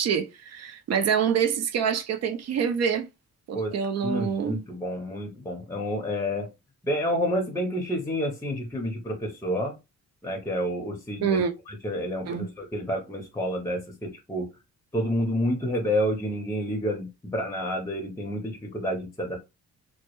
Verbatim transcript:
assistir. Mas é um desses que eu acho que eu tenho que rever. Porque Pô, eu não... Muito, muito bom, muito bom. É um, é, bem, é um romance bem clichêzinho, assim, de filme de professor, né? Que é o, o Sidney Poitier, ele é um professor que ele vai para uma escola dessas que é, tipo, todo mundo muito rebelde, ninguém liga pra nada, ele tem muita dificuldade de se adaptar